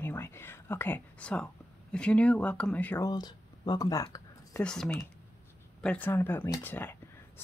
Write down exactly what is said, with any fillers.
Anyway, okay, so if you're new, welcome. If you're old, welcome back. This is me, but it's not about me today.